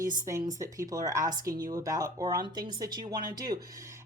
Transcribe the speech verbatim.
these things that people are asking you about or on things that you want to do.